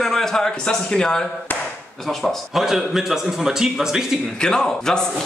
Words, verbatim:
Ein neuer Tag. Ist das nicht genial? Das macht Spaß. Heute mit was Informativ, was Wichtigem. Genau. Was